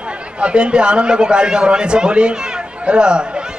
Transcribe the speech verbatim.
अत्यन्तै आनन्दको कार्यक्रम रहनेछ भोलि र